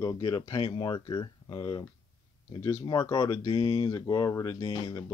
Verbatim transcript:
go get a paint marker uh, and just mark all the dings and go over the dings and